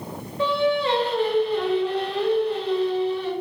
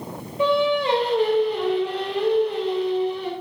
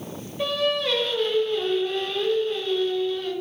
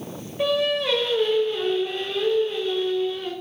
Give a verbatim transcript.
(no speech)